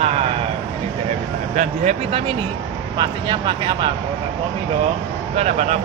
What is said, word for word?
Ah, ini di Happy Time. Dan di Happy Time ini pastinya pakai apa? Komi dong. Itu ada butterfly.